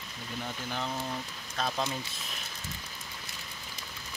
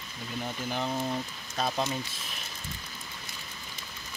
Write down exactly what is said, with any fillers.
Lagyan natin ng tapa mints.